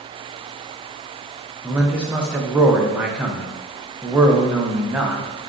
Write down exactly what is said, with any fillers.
Olympus must have roared at my coming. The world known me not,